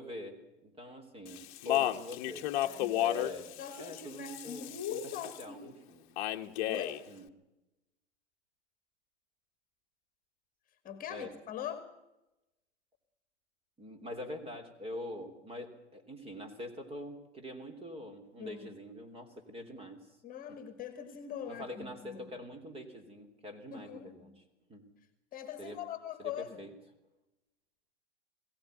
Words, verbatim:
Então, assim... Mom, can you turn off the water? I'm gay. É o que, amigo? Você falou? Mas é verdade. Eu... Mas, enfim, na sexta eu tô, queria muito um hum. datezinho, viu? Nossa, eu queria demais. Não, amigo, tenta desembolar. Eu falei que na sexta eu quero muito um datezinho. Quero demais, uhum. na verdade. Hum. Tenta desenrolar alguma seria coisa. Seria perfeito.